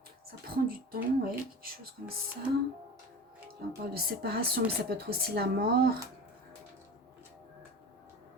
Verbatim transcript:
Ça prend du temps, ouais, quelque chose comme ça. Là, on parle de séparation, mais ça peut être aussi la mort.